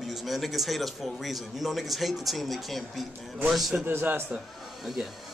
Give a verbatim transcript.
Man, niggas hate us for a reason. You know, niggas hate the team they can't beat, man. Worse to disaster. Again.